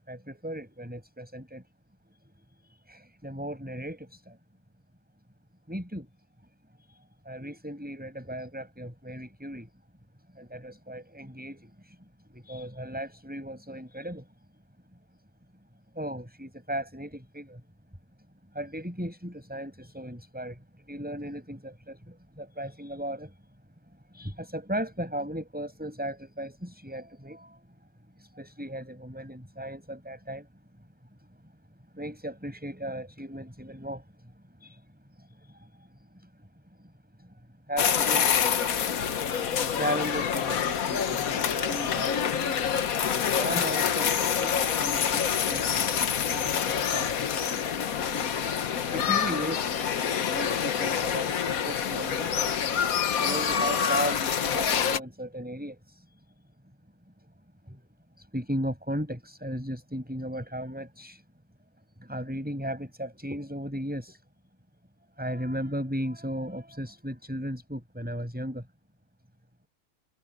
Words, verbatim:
I prefer it when it's presented in a more narrative style. Me too. I recently read a biography of Marie Curie, and that was quite engaging because her life story was so incredible. Oh, she's a fascinating figure. Her dedication to science is so inspiring. Did you learn anything surpris- surprising about her? I was surprised by how many personal sacrifices she had to make, especially as a woman in science at that time. Makes you appreciate her achievements even more. Absolutely. The challenges were and also it really is because it's such a great knows about how in certain areas. Speaking of context, I was just thinking about how much our reading habits have changed over the years. I remember being so obsessed with children's book when I was younger.